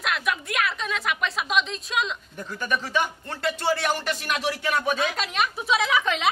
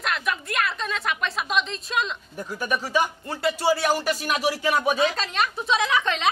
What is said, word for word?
सा जगदियार कने सा पैसा द दै छियो न देखु त देखु त उनटे चोरी आ उनटे सीना जोरी केना बजे कनिया तू चोरे ला कइला